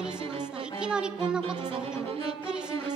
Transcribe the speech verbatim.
びっくりしました。いきなりこんなことされてもびっくりしました。